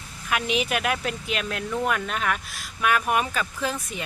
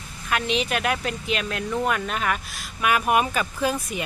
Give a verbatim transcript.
คันนี้จะได้เป็นเกียร์แมนนวลนะคะมาพร้อมกับเครื่องเสียง